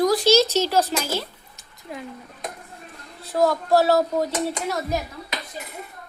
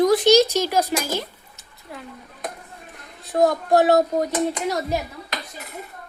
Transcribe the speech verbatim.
Juicy Cheetos Maggi. So అప్పలో పోతే వదిలేద్దాం.